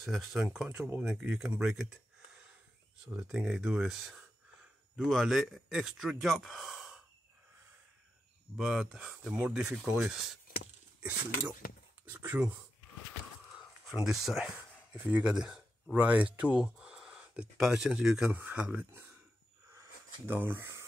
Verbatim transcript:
it's uncontrollable, you can break it. So the thing I do is do a extra job, but the more difficult is is a little screw from this side. If you got the right tool, the patience, you can have it done